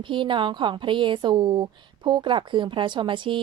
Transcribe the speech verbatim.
พี่น้องของพระเยซูผู้กลับคืนพระชนมชีพ